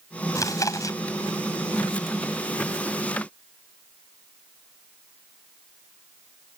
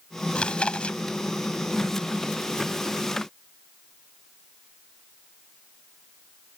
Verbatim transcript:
(no speech)